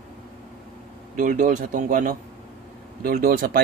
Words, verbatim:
Dol-dol sa tong kuno. Dol-dol sa